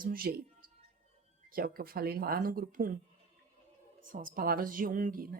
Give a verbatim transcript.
mesmo jeito, que é o que eu falei lá no grupo um. São as palavras de Jung, né?